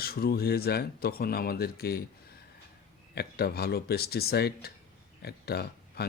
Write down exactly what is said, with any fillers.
শুরু হয়ে যায় তখন আমাদেরকে একটা ভালো পেস্টিসাইড, একটা